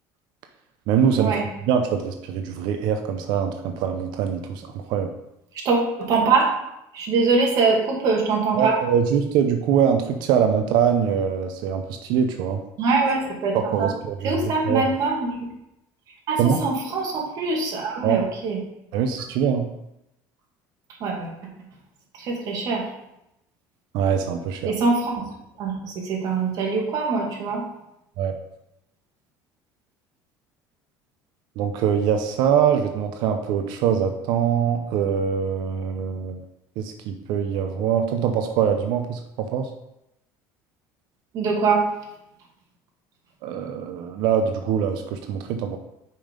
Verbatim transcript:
Même nous, ça nous fait Ouais. du bien, tu vois, de respirer du vrai air comme ça, un truc un peu à la montagne et tout, c'est incroyable. Je t'entends pas. Je suis désolée, ça coupe, je t'entends Ouais, pas. euh, juste, du coup, ouais, un truc, tu sais, à la montagne, euh, c'est un peu stylé, tu vois. Ouais, ouais, ça peut être Genre pour sympa. respirer du C'est où vrai ça, air. Malmort? Ah, ça c'est en Comment? France en plus. Ah Ouais. ouais, ok. Ah oui, c'est stylé, hein. Ouais, ouais. C'est très très cher. Ouais, c'est un peu Et cher. c'est en France. Ah, je pensais que c'était en Italie ou quoi, moi, tu vois. Ouais. Donc, euh, il y a ça. Je vais te montrer un peu autre chose. Attends. Euh, Qu'est-ce qu'il peut y avoir? Toi, t'en penses quoi, là? Dis-moi un peu ce que t'en penses. De quoi? Euh, là, du coup, là, ce que je t'ai montré, t'en penses.